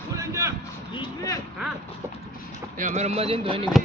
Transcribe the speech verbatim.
અહીંયા મેં રમવા જઈને તો એની